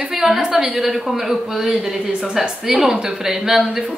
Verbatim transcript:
Du får göra mm. nästa video där du kommer upp och rider lite Isas häst. Det är långt upp för dig, men det får